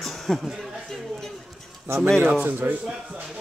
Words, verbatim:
Not many options, right?